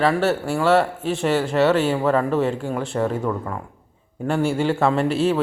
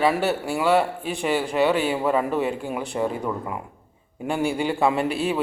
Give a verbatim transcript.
രണ്ട് നിങ്ങൾ ഈ ഷെയർ ഷെയർ ചെയ്യുമ്പോൾ രണ്ട് പേർക്ക് നിങ്ങൾ ഷെയർ ചെയ്ത് കൊടുക്കണം. പിന്നെ ഇതിൽ കമൻറ്റ് ഈ